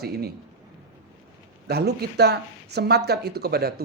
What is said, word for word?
ini. Lalu kita sematkan itu kepada Tuhan.